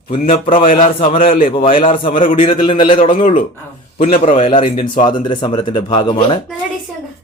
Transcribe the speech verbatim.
പുന്നപ്ര വയലാർ സമരമല്ലേ? ഇപ്പൊ വയലാർ സമര കുടീരത്തിൽ നിന്നല്ലേ തുടങ്ങുള്ളൂ. പുന്നപ്ര വയലാർ ഇന്ത്യൻ സ്വാതന്ത്ര്യ സമരത്തിന്റെ ഭാഗമാണ്.